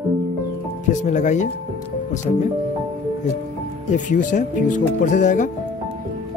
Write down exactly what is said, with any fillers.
Face में लगाइए और सब में। ये फ्यूज़ है, फ्यूज़ को ऊपर से जाएगा